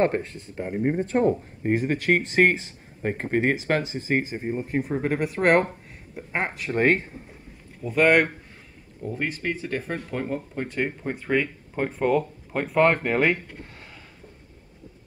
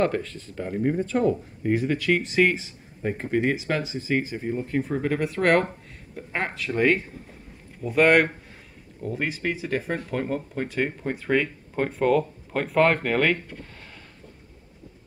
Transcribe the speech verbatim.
Rubbish. This is barely moving at all. These are the cheap seats. They could be the expensive seats if you're looking for a bit of a thrill. But actually, although all these speeds are different, point one, point two, point three, point four, point five nearly,